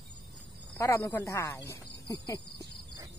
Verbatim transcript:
เพราะเราเป็นคนถ่าย